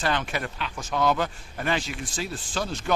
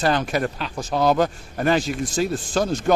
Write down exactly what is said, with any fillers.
town, Cerrig Paphos Harbour, and as you can see, the sun has gone.